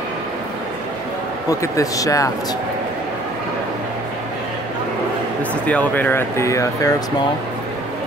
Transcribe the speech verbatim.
Look at this shaft. This is the elevator at the uh, Fair Oaks Mall.